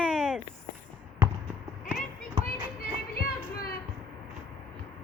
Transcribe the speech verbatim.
Evet, sigmayı da verebiliyoruz mu?